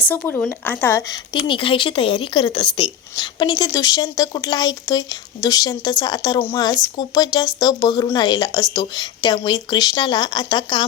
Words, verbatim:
असं बोलून आता ती निघायची तयारी करत असते. पण इथे दुष्यंत कुठला ऐकतोय. दुष्यंतचा आता रोमांस खूपच जास्त बहरून आलेला असतो. त्यामुळे कृष्णाला आता काम